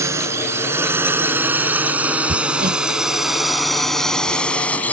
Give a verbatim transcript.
(no speech)